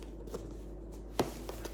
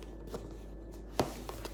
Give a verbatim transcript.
(no speech)